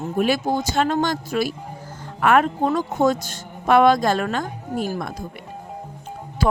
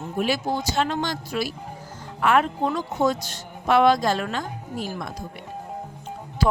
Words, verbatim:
জঙ্গলে পৌঁছানো মাত্রই আর কোনো খোঁজ পাওয়া গেল না নীলমাধবের।